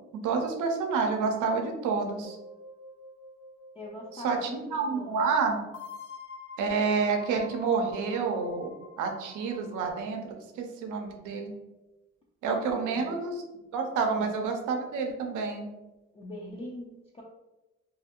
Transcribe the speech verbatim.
Com todos os personagens, eu gostava de todos. Eu Só gostava tinha de um todos. lá, é, aquele que morreu a tiros lá dentro, eu esqueci o nome dele. É o que eu menos gostava, mas eu gostava dele também. O Berlim, acho que é